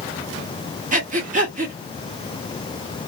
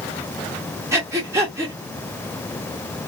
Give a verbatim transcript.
(no speech)